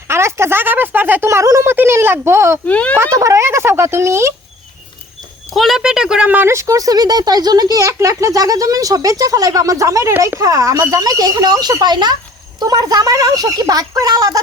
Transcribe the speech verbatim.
আর আজকে জায়গা বেচবার যায় তোমার অনুমতি নিন লাগবো কত বড় হয়ে গেছাও গা তুমি খোলা পেটে করে মানুষ করছে বিদায় তাই জন্য কি এক লাখ লাখ জায়গা জমি সব বেচে ফেলাইবা আমার জামাইরে রাইখা আমার জামাই কি এখানে অংশ পায় না তোমার জামাইয়ের অংশ কি ভাগ করে আলাদা